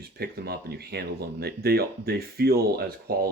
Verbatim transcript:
just pick them up and you handle them. They they they feel as quality